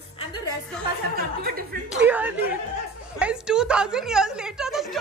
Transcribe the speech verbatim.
And the rest of us have come to a different. Clearly, guys, two thousand years later, the story